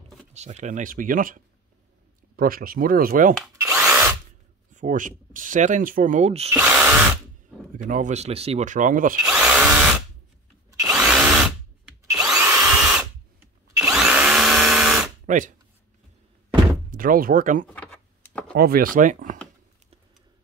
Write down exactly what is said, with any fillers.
It's actually a nice wee unit. Brushless motor as well. Four settings, four modes. We can obviously see what's wrong with it. Right. The drill's working, obviously.